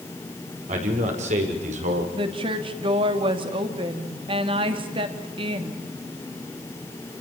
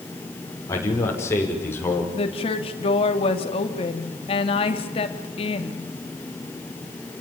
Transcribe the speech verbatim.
I do not say that he's holy. The church door was open, and I stepped in.